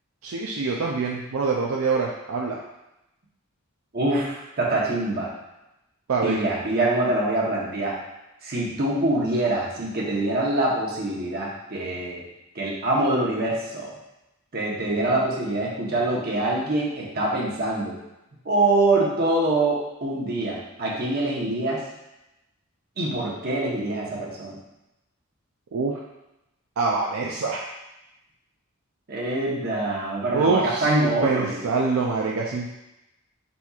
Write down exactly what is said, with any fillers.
Sí, sí, yo también. Bueno, derrótate ahora. Habla. Uf, tata chimba. Pa' ver. Pilla, pilla cómo te lo voy a plantear. Si tú pudieras, si que te dieran la posibilidad, que, que el amo del universo te, te diera la posibilidad de escuchar lo que alguien está pensando por todo un día, ¿a quién elegirías y por qué elegirías a esa persona? Uf, a Vanessa. Edda, pero no Uf, sin casango. pensarlo, marica, sin